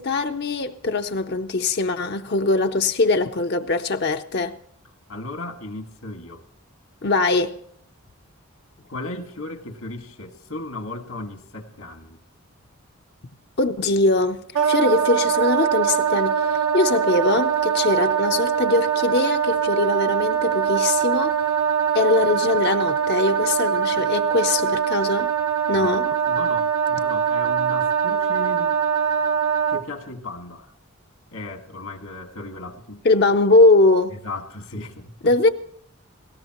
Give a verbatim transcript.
Darmi, però sono prontissima. Accolgo la tua sfida e la accolgo a braccia aperte. Allora inizio io. Vai. Qual è il fiore che fiorisce solo una volta ogni sette anni? Oddio, fiore che fiorisce solo una volta ogni sette anni. Io sapevo che c'era una sorta di orchidea che fioriva veramente pochissimo. Era la regina della notte, io questa la conoscevo. È questo per caso? No? No, no, no, no, è una specie che piace ai panda. Eh, ormai eh, ti ho rivelato tutto. Il bambù. Esatto, sì. Davvero?